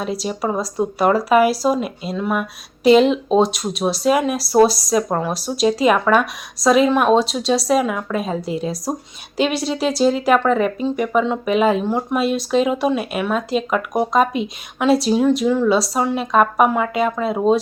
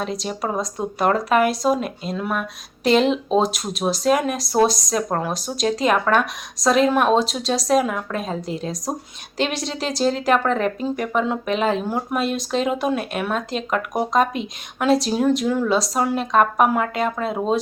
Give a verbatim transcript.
તમારે જે પણ વસ્તુ તળતા હશો ને એમાં તેલ ઓછું જોશે અને શોષશે પણ ઓછું, જેથી આપણા શરીરમાં ઓછું જશે અને આપણે હેલ્ધી રહેશું। તેવી જ રીતે જે રીતે આપણે રેપિંગ પેપરનો પહેલાં રિમોટમાં યુઝ કર્યો હતો ને એમાંથી એક કટકો કાપી અને ઝીણું ઝીણું લસણને કાપવા માટે આપણે રોજ